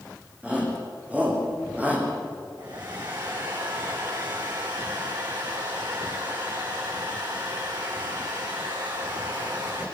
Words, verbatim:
(no speech)